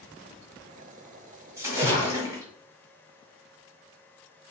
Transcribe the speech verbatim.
(no speech)